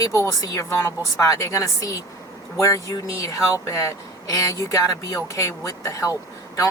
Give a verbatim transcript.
People will see your vulnerable spot. They're going to see where you need help at, and you got to be okay with the help. Don't